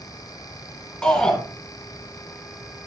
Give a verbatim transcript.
Oh!